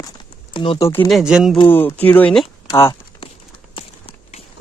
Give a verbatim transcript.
Noto kine jenbu kiroi ne. Ah.